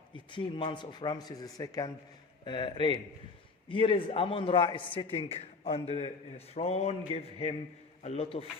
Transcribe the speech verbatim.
eighteen months of Ramses the second uh, reign. Here is Amun-Ra is sitting on the uh, throne, give him a lot of